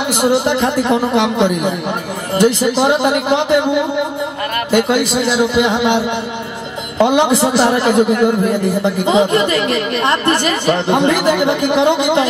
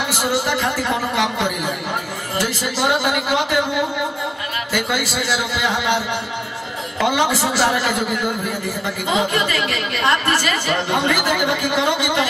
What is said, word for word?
श्रोता खातिर कोनो काम करिला जैसे करो तनी कह देबू इक्कीस हजार रुपया हमार अलग से तारा के जोगिंदर भैया दी है बाकी क्यों देंगे आप दीजिए हम भी देंगे बाकी करोगी तो